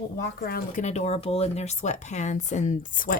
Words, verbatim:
walk around looking adorable in their sweatpants and sweat